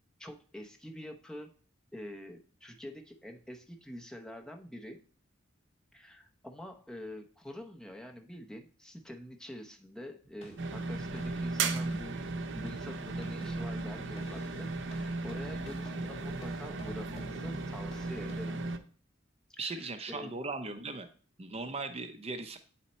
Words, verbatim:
Çok eski bir yapı. E, Türkiye'deki en eski kiliselerden biri. Ama e, korunmuyor. Yani bildiğin sitenin içerisinde e, hatta sitedeki insanlar bu, bu insan burada ne işi var der genelde. Oraya gelişimde mutlaka uğramanızı tavsiye ederim. Bir şey diyeceğim. Şu an doğru anlıyorum değil mi? Normal bir diğer